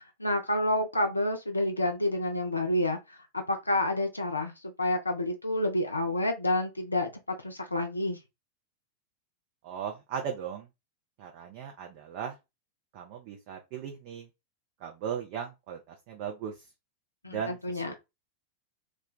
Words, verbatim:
Nah, kalau kabel sudah diganti dengan yang baru ya, apakah ada cara supaya kabel itu lebih awet dan tidak cepat rusak lagi? Oh, ada dong. Caranya adalah kamu bisa pilih nih kabel yang kualitasnya bagus Hmm, dan tentunya. sesuai.